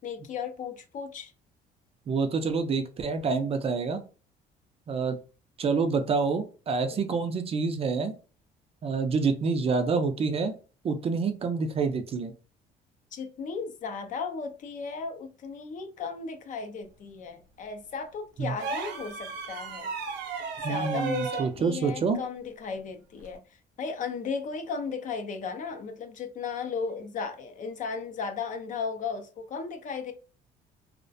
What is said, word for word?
नेकी और पूछ पूछ। वो तो चलो देखते हैं, टाइम बताएगा। अ, चलो बताओ, ऐसी कौन सी चीज है अ, जो जितनी ज्यादा होती है उतनी ही कम दिखाई देती है। जितनी ज्यादा होती है उतनी ही कम दिखाई देती है। ऐसा तो क्या हम्म ही हो सकता है। ज्यादा हो हम्म, सोचो सकती है, सोचो। कम दिखाई देती है। भाई अंधे को ही कम दिखाई देगा ना, मतलब जितना लोग जा, इंसान ज्यादा अंधा होगा उसको कम दिखाई दे।